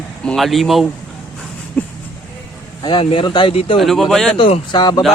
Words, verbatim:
mga limaw. Ayan, meron tayo dito. Ano pa ba yan? To, sa baba.